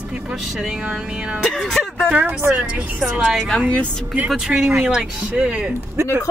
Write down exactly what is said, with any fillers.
People shitting on me and I'm like, so like I'm used to people treating me like shit. Nicole